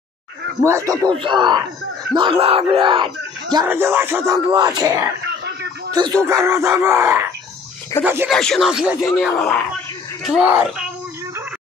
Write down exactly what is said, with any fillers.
Место туза! Наглая, блядь! Я родилась в этом платье! Ты, сука, родовая! Когда тебя еще на свете не было! Тварь!